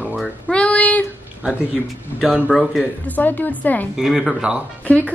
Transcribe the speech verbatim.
work. Really? I think you done broke it. Just let it do its thing. Can you give me a paper towel? Can we